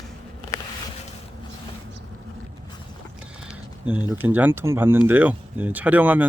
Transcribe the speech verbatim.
네, 이렇게 이제 한 통 봤는데요. 네, 촬영하면